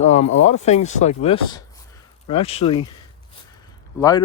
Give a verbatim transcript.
Um, a lot of things like this are actually lighter.